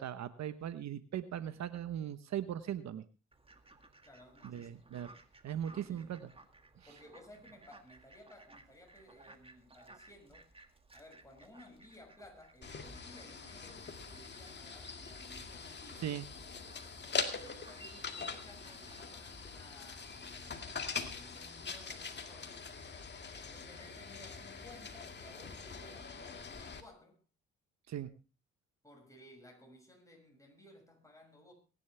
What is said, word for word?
a, a PayPal y PayPal me saca un seis por ciento a mí. Claro, de, de, es muchísima plata. Porque vos sabés que me, me estaría, me estaría eh, pareciendo, a ver, cuando uno envía plata, el sí. Sí. Porque la comisión de, de envío la estás pagando vos.